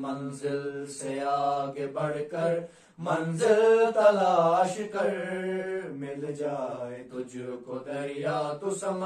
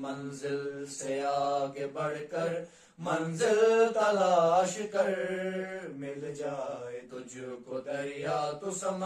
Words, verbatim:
मंजिल से आगे बढ़कर मंजिल तलाश कर, मिल जाए तुझको दरिया तो समझ